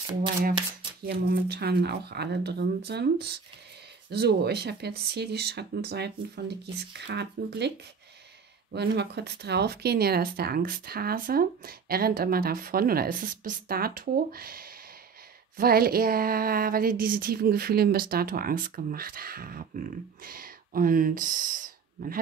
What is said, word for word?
wo wir ja hier momentan auch alle drin sind. So, ich habe jetzt hier die Schattenseiten von Lickys Kartenblick. Wollen wir mal kurz drauf gehen. Ja, da ist der Angsthase. Er rennt immer davon, oder ist es bis dato, weil er, weil er diese tiefen Gefühle bis dato Angst gemacht haben. Und